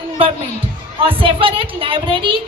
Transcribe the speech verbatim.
environment or separate library